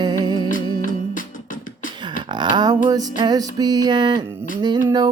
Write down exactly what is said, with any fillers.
I was S B N in no